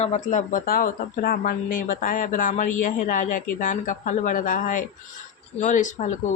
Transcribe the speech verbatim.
मतलब बताओ। तब ब्राह्मण ने बताया, ब्राह्मण यह राजा के दान का फल बढ़ रहा है और इस फल को